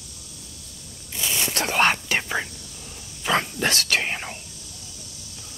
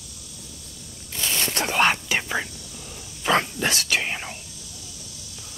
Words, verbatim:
It's a lot different from this channel.